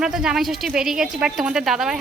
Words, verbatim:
আমরা তো জামাই ষষ্ঠী বেরিয়ে গেছি, বাট তোমাদের দাদাভাই